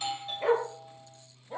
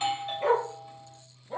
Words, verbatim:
(no speech)